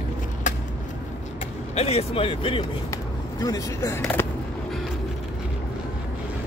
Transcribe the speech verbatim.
I need to get somebody to video me doing this shit.